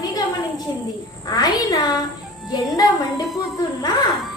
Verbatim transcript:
గమనించింది. ఆయన ఎండ మండిపోతున్నా